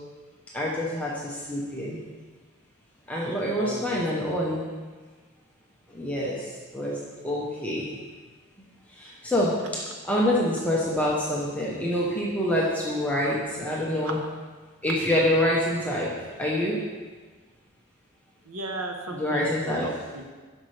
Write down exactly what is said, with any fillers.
I just had to sleep in. And well, it was fine and all. Yes, it was okay. So, I wanted to discuss about something. You know, people like to write. I don't know if you're the writing type. Are you Yeah, the from writing type?